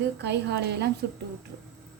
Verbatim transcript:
இது கை காலையெல்லாம் சுட்டு விட்டுரும்.